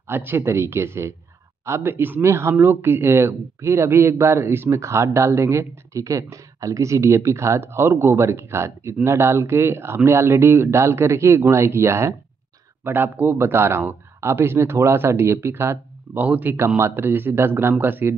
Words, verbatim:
अच्छे तरीके से। अब इसमें हम लोग फिर अभी एक बार इसमें खाद डाल देंगे, ठीक है, हल्की सी डी ए पी खाद और गोबर की खाद, इतना डाल के हमने ऑलरेडी डाल कर ही गुणाई किया है, बट आपको बता रहा हूँ। आप इसमें थोड़ा सा डी ए पी खाद, बहुत ही कम मात्रा, जैसे दस ग्राम का सीड